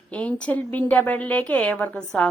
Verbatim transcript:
Angel ബിൻ്റെ വേൾഡിലേക്ക് ഏവർക്കും സ്വാഗതം.